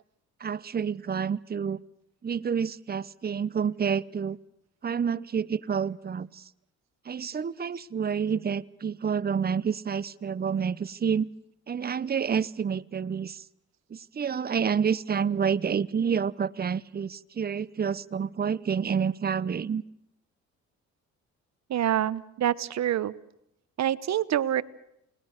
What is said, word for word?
actually gone through rigorous testing compared to pharmaceutical drugs. I sometimes worry that people romanticize herbal medicine and underestimate the risks. Still, I understand why the idea of a plant-based cure feels comforting and empowering. Yeah, that's true. And I think the word